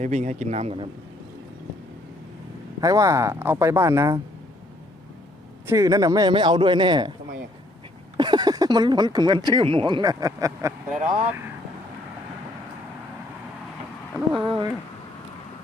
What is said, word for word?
ให้วิ่งให้กินน้ำก่อนครับให้ว่าเอาไปบ้านนะชื่อนั่นน่ะแม่ไม่เอาด้วยแน่ทำไมอ่ะ มันมันเหมือนชื่อหมวงนะอะไรหรอก